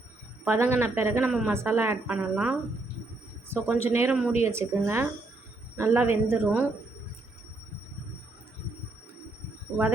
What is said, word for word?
வதங்கின பிறகு நம்ம மசாலா ஆட் பண்ணலாம். ஸோ கொஞ்சம் நேரம் மூடி வச்சுக்கோங்க, நல்லா வெந்துடும். வத